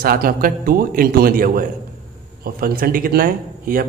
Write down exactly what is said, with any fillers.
साथ में आपका टू इंटू में दिया हुआ है और फंक्शन डी कितना है ये